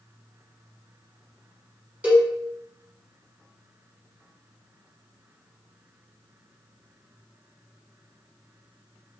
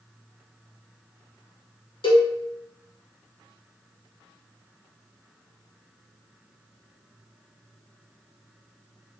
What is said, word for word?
(no speech)